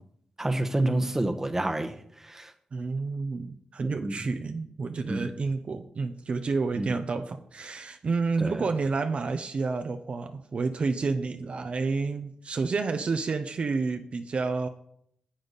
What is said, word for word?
它是分成四个国家而已。嗯，很有趣，我觉得英国，嗯，有机会我一定要到访。嗯，如果你来马来西亚的话，我会推荐你来，首先还是先去比较